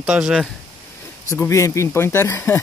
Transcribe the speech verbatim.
To, że zgubiłem pinpointer